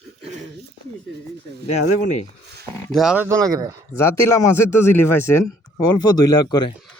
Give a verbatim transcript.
দেখা যাবো নি দেখা যাবো না জাতিলা মাছের তো জিলি পাইছেন অল্প দুই লাখ করে